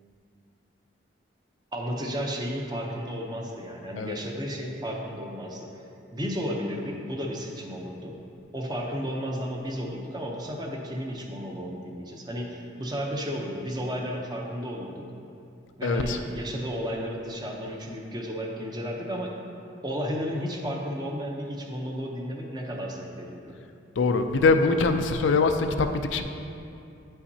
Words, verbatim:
Anlatacağı şeyin farkında olmazdı yani. Yani evet. Yaşadığı şeyin farkında olmazdı. Biz olabilirdik. Bu da bir seçim olurdu. O farkında olmazdı ama biz olurduk ama bu sefer de kimin iç monoloğunu dinleyeceğiz. Hani bu sefer de şey olurdu. Biz olayların farkında olurduk. Evet. Yani yaşadığı olayları dışarıdan üçüncü bir göz olarak incelerdik ama olayların hiç farkında olmayan bir iç monoloğu dinlemek ne kadar zevkli. Doğru. Bir de bunu kendisi söylemezse kitap bitik.